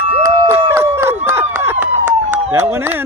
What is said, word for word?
That went in.